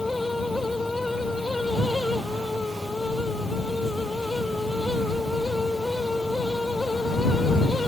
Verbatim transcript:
(no speech)